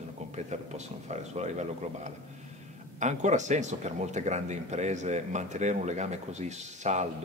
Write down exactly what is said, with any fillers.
non competere, possono fare solo a livello globale. Ha ancora senso per molte grandi imprese mantenere un legame così saldo